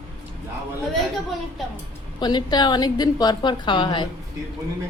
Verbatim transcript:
পনিরটা অনেকদিন পর পর খাওয়া হয়।